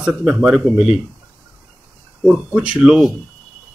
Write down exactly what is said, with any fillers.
में हमारे को मिली और कुछ लोग